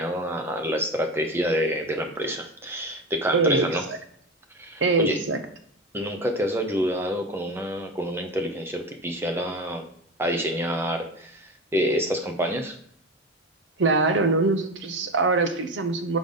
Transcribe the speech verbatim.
a la estrategia de, de la empresa, de cada empresa, ¿no? Oye, exacto. ¿Nunca te has ayudado con una, con una inteligencia artificial a, a diseñar eh, estas campañas? Claro, ¿no? Nosotros ahora utilizamos un